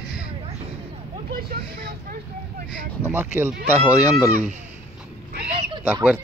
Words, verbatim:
Nomás que él está jodiendo el... Está fuerte.